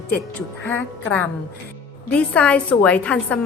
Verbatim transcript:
เจ็ดจุดห้ากรัมดีไซน์สวยทันสมัย